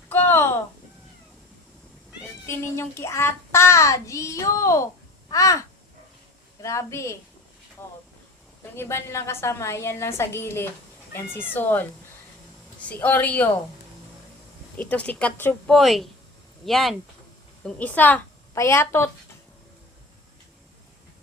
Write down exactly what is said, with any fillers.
Ko. Healthy ninyong kiata. Gio. Ah. Grabe. Oh. Yung iba nilang kasama, yan lang sa gilid. Yan si Sol. Si Oreo. Ito si Katsupoy. Yan. Yung isa, payatot.